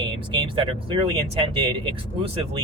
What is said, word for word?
games, games that are clearly intended exclusively